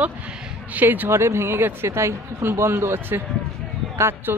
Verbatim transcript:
সেই ঝড়ে ভেঙে গেছে, তাই এখন বন্ধ আছে, কাজ চলছে।